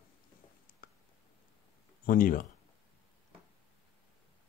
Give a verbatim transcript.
On y va.